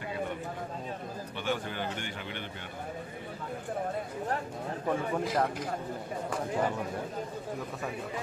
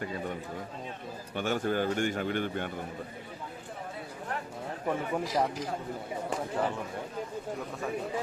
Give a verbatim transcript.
విడిది విడిది కొన్ని కొన్ని క్యాబ్ తీసుకుంటున్నాయి చాలా ఇది ఒక్కసారి